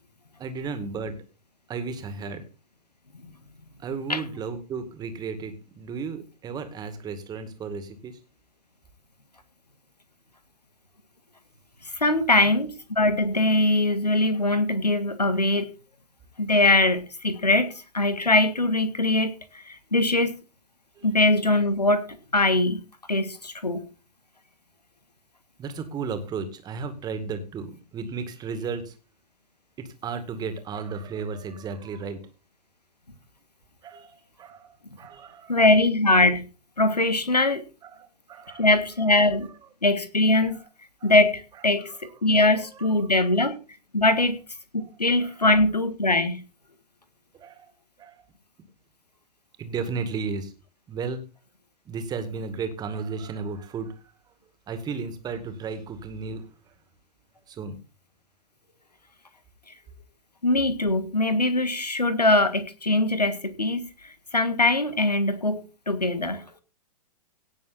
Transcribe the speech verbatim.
I didn't, but I wish I had. I would love to recreate it. Do you ever ask restaurants for recipes? Sometimes, but they usually won't give away their secrets. I try to recreate dishes based on what I taste through. That's a cool approach. I have tried that too. With mixed results, it's hard to get all the flavors exactly right. Very hard. Professional chefs have experience that takes years to develop, but it's still fun to try. It definitely is. Well, this has been a great conversation about food. I feel inspired to try cooking new soon. Me too. Maybe we should uh, exchange recipes sometime and cook together.